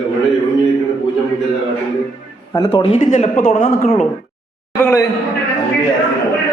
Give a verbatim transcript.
അല്ല തുടങ്ങിയിട്ടില്ല, ഇപ്പൊ തുടങ്ങാൻ നിൽക്കണുള്ളൂ.